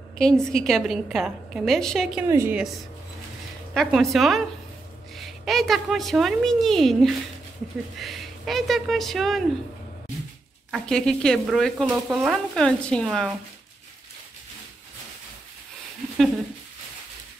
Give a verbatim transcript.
Quem disse que quer brincar? Quer mexer aqui no gesso. Tá com sono? Ei, tá com sono, menino? Ei, tá com sono. Aqui que quebrou e colocou lá no cantinho, lá, ó.